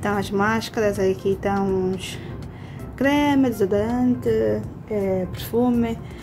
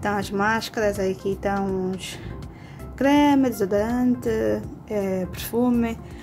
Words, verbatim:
Então as máscaras aqui estão uns creme, desodorante, é, perfume.